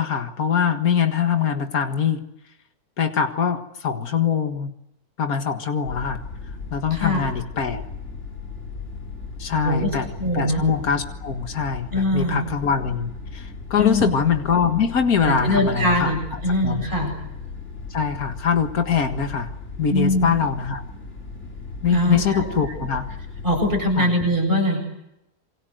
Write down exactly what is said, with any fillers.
อะค่ะ เพราะว่าไม่งั้นถ้าทำงานประจำนี่ ไปกลับก็ สอง ชั่วโมง ประมาณ สอง ชั่วโมงแล้วค่ะ แล้วต้องคท่ำงานอีะ ก แปด ใช่ โอ้โฮ เป็น แปด ชั่วโมแปด งนชั่ะ วโมง เก้า ชั่วโมง ใช่ อแบบมีพักกลา างวัน ไรงี้ ก็รู้สึกว่า มันก็ไม่ค่อยมีเวลาทำอะไรแล้วค่ะ หลังจากนั้น ค่ะ ใช่ค่ะ ค่ารถก็แพงด้วยค่ะ บีอืทีเอสบ้านเราม นะคะ ไม่ อา ไม่ใใชช่ ถูก ๆ นะคะ ๆ อ๋อ คุณไปทำคง่านในเะ มืองว่างั้น